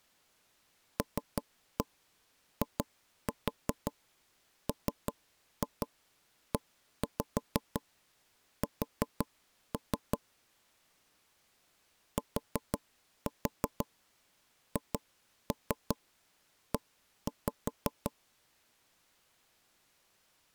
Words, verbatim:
(no speech)